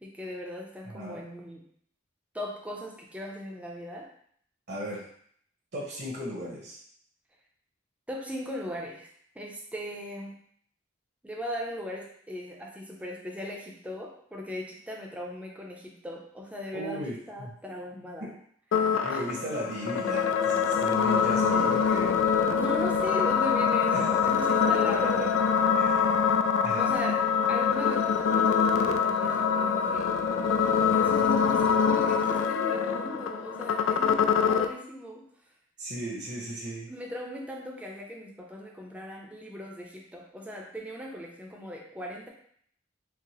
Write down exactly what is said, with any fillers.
y que de verdad están como Ajá. en mi top cosas que quiero hacer en la vida. A ver, top cinco lugares. Top cinco lugares. Este, le voy a dar un lugar eh, así súper especial a Egipto, porque de chiquita me traumé con Egipto. O sea, de verdad Uy, está traumada. uy, ¿viste a la Biblia? ¿Te sentiste muy interesante o qué? No, no sé de dónde viene eso, pero sí está raro. O sea, alguna vez me pregunté como de, este, ¿qué es lo más cool que existe en el mundo? O sea, está padrísimo. Sí, sí, sí, sí. Me traumé tanto que hacía que mis papás me compraran libros de Egipto. O sea, tenía una colección como de cuarenta.